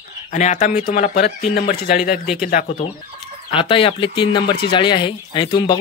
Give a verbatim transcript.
आणि आता मी तुम्हाला परत तीन नंबरची जाळी देखील दाखवतो. आता ही आपली तीन नंबरची जाळी आहे आणि तुम्ही बघू